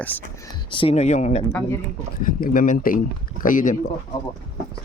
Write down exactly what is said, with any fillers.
Sino yung nag nagme-maintain? Kayo din po. Opo.